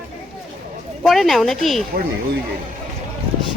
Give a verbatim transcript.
পরে নাও নাকি?